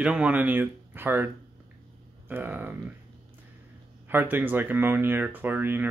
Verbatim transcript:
You don't want any hard, um, hard things like ammonia or chlorine or